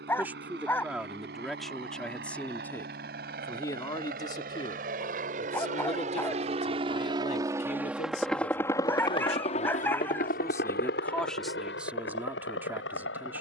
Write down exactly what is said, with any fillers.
pushed through the crowd in the direction which I had seen him take, for he had already disappeared. With some little difficulty, I at length came within sight of him, approached, and followed him closely, yet cautiously, so as not to attract his attention.